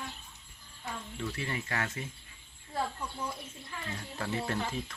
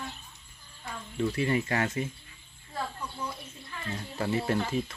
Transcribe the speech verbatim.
ดูที่นาฬิกาสิเกือบหกโมงอีกสิบห้านาทีตอนนี้เป็นที่